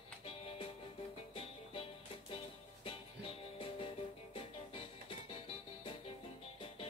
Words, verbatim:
(no speech)